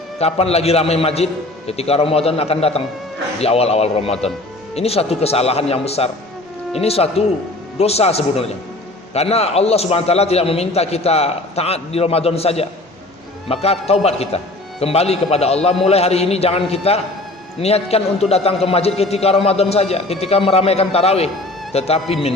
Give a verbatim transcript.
Kapan lagi ramai masjid? Ketika Ramadan akan datang, di awal-awal Ramadan. Ini satu kesalahan yang besar. Ini satu dosa sebenarnya. Karena Allah Subhanahu wa taala tidak meminta kita taat di Ramadan saja. Maka taubat kita, kembali kepada Allah. Mulai hari ini jangan kita niatkan untuk datang ke masjid ketika Ramadan saja, ketika meramaikan tarawih, tetapi